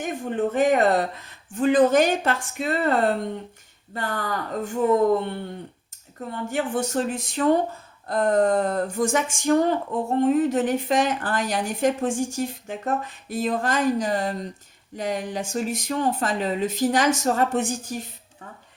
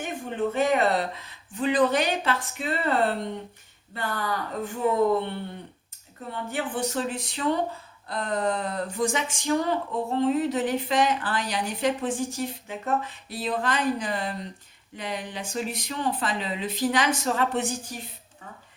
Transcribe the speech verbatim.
vous l'aurez euh, vous l'aurez parce que euh, ben, vos, comment dire, vos solutions, euh, vos actions auront eu de l'effet, hein, il y a un effet positif, d'accord? Et il y aura une, euh, la, la solution, enfin le, le final sera positif. Hein.